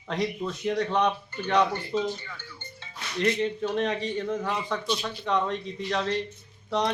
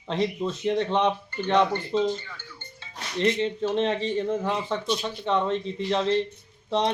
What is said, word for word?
ਅਸੀਂ ਦੋਸ਼ੀਆਂ ਦੇ ਖਿਲਾਫ ਪੰਜਾਬ ਪੁਲਿਸ ਤੋਂ ਇਹ ਚਾਹੁੰਦੇ ਹਾਂ ਕਿ ਇਹਨਾਂ ਦੇ ਖਿਲਾਫ ਸਖਤ ਤੋਂ ਸਖਤ ਕਾਰਵਾਈ ਕੀਤੀ ਜਾਵੇ।